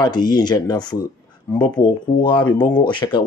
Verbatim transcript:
Party yin jet na fu mbopo kuha bi mongo o shaka